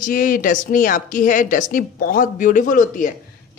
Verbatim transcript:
ये डेस्टिनी आपकी है। डेस्टिनी बहुत ब्यूटीफुल होती है,